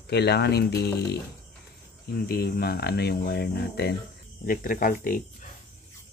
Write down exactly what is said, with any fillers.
Kailangan hindi hindi maano yung wire natin. Electrical tape.